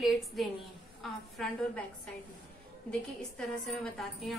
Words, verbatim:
Plates देनी है आप फ्रंट और बैक साइड में। देखिए इस तरह से मैं बताती हूँ